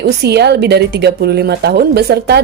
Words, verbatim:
usia lebih dari tiga puluh lima tahun beserta